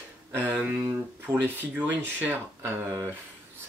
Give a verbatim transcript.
Euh, pour les figurines chères, euh,